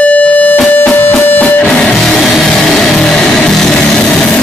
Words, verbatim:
(no speech)